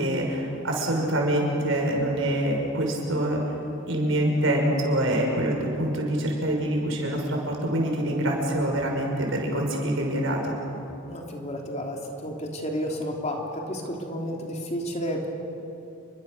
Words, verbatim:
E assolutamente non è questo il mio intento, è quello di appunto di cercare di ricucire il nostro rapporto, quindi ti ringrazio veramente per i consigli che mi hai dato. Ma figurati, guarda, è stato un piacere, io sono qua. Capisco il tuo momento difficile.